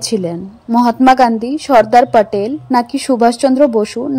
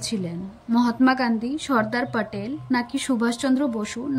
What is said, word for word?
ছিলেন মহাত্মা গান্ধী, সর্দার প্যাটেল নাকি সুভাষচন্দ্র বসু